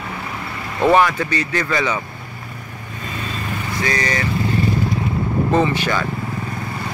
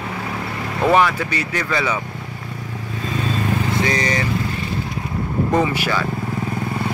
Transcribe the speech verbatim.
who want to be developed. Saying boom shot.